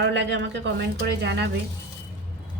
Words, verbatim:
ভালো লাগে আমাকে কমেন্ট করে জানাবে।